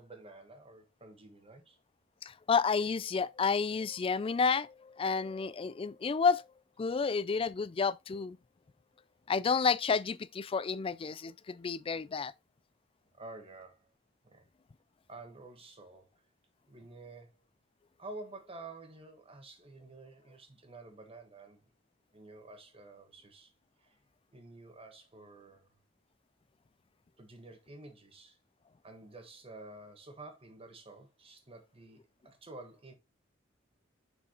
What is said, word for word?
Banana or from Gemini's? Well, I use yeah, I use Gemini, and it, it, it was good. It did a good job too. I don't like ChatGPT for images. It could be very bad. Oh yeah. Yeah. And also, when you, how about uh, when you ask, when you use Janano Banana, and when you ask, uh, sus- when you ask for to generate images, and just uh, so happen the result is not the actual image.